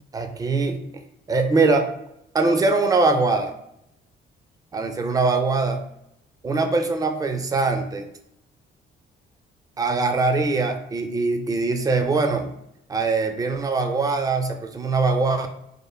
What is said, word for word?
Aquí, eh, mira, anunciaron una vaguada, anunciaron una vaguada. Una persona pensante agarraría y, y- y dice, bueno, eh, viene una vaguada, se aproxima una vaguada.